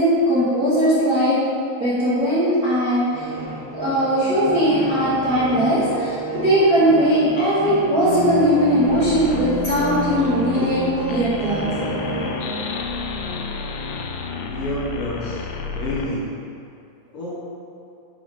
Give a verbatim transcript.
Composers like Beethoven and uh, Chopin are timeless. They convey every possible human emotion without you needing earplugs. Earplugs, really? Oh,